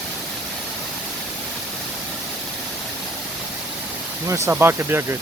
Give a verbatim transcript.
Ну и собака бегает.